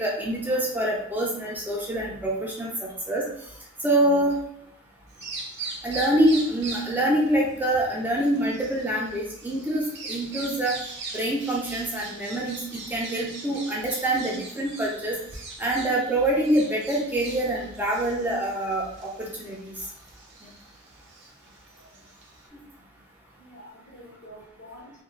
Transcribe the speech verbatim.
uh, individuals for a personal, social, and professional success. So uh, learning mm, learning like uh, learning multiple language improves improves the brain functions and memories. It can help to understand the different cultures and uh, providing a better career and travel uh, opportunities.